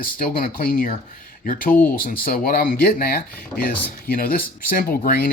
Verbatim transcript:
It's still going to clean your, your tools. And so what I'm getting at is, you know, this simple green